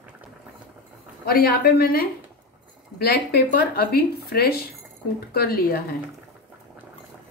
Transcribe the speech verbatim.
और यहाँ पे मैंने ब्लैक पेपर अभी फ्रेश कूट कर लिया है।